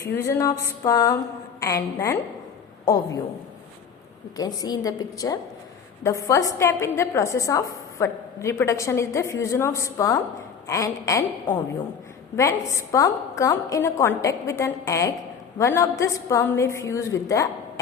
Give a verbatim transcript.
fusion of sperm and then ovule. You can see in the picture. The first step in the process of reproduction is the fusion of sperm and an ovule. When sperm come in a contact with an egg, one of the sperm may fuse with the